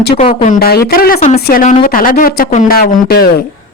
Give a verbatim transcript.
పంచుకోకుండా ఇతరుల సమస్యలను తలదూర్చకుండా ఉంటే